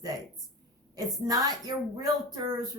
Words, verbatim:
States. It's not your realtor's